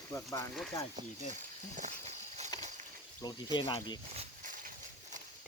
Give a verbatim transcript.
เปลือกบางก็กล้าขีดเลยลงที่เทน้ำอีก